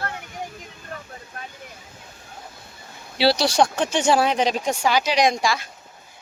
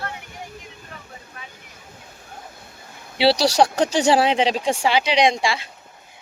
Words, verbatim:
ಇವತ್ತು ಸಖತ್ತು ಜನ ಇದ್ದಾರೆ, ಬಿಕಾಸ್ ಸ್ಯಾಟರ್ಡೆ ಅಂತ.